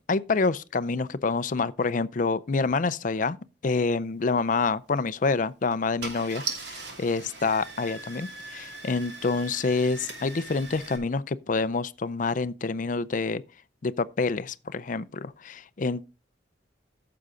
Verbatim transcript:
Hay varios caminos que podemos tomar. Por ejemplo, mi hermana está allá. Em, la mamá, bueno, mi suegra, la mamá de mi novia, eh, está allá también. Entonces, hay diferentes caminos que podemos tomar en términos de, de papeles, por ejemplo.